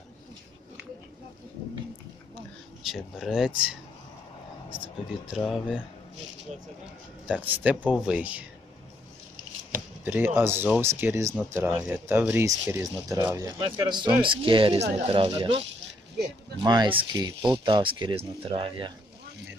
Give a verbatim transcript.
Чебрець, степові трави. Так, степовий. Приазовське різнотрав'я, таврійське різнотрав'я, сумське різнотрав'я, майський, полтавське різнотрав'я.